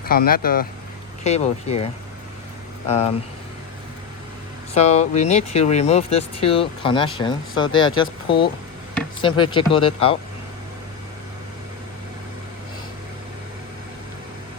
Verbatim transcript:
connect the cable here. Um, so we need to remove these two connections. So they are just pull, simply jiggle it out.